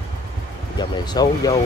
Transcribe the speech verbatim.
Dòng này số vô